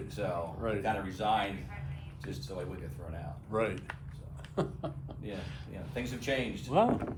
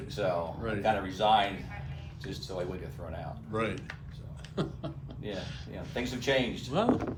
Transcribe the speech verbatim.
So right. I kind of resigned just so I wouldn't get thrown out. Right. So, yeah, yeah, things have changed. Well.